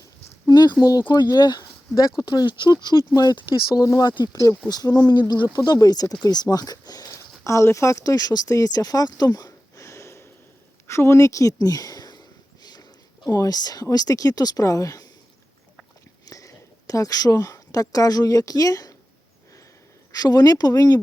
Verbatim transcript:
В них молоко є, декотрої чуть-чуть має такий солонуватий привкус. Воно мені дуже подобається, такий смак. Але факт той, що стається фактом, що вони кітні. Ось, ось такі то справи. Так що, так кажу, як є, що вони повинні